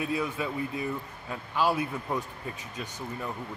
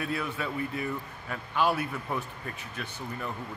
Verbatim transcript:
videos that we do, and I'll even post a picture just so we know who we're